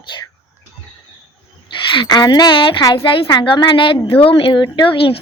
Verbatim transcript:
ଆମେ ଖାଇସାରି ସାଙ୍ଗମାନେ ଧୁମ୍ ୟୁଟ୍ୟୁବ୍